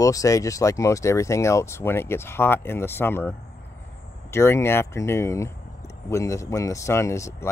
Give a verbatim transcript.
I will say, just like most everything else, when it gets hot in the summer, during the afternoon, when the when the sun is like